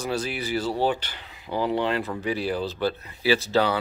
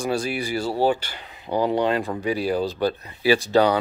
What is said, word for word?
wasn't as easy as it looked online from videos, but it's done.